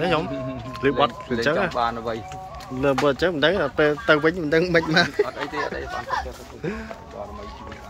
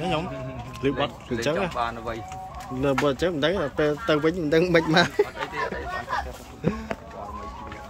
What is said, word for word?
đấy không lựa bọt chớ à lựa bọt chớ mình đấy là tơ vĩnh mình đang bệnh mà